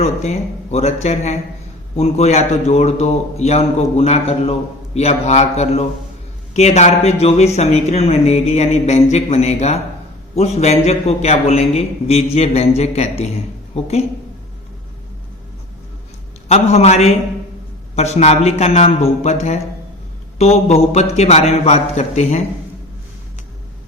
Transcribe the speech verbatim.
होते हैं और अचर हैं, उनको या तो जोड़ दो या उनको गुना कर लो या भाग कर लो के आधार पे जो भी समीकरण बनेगी यानी व्यंजक बनेगा उस व्यंजक को क्या बोलेंगे, बीजीय व्यंजक कहते हैं। ओके, अब हमारे प्रश्नावली का नाम बहुपद है, तो बहुपद के बारे में बात करते हैं।